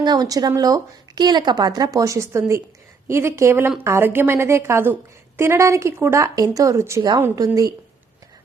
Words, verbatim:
ఉంచడంలో కీలక పాత్ర పోషిస్తుంది. ఇది కేవలం ఆరోగ్యమైనదే కాదు, తినడానికి కూడా ఎంతో రుచిగా ఉంటుంది.